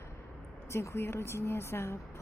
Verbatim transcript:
Dziękuję rodzinie za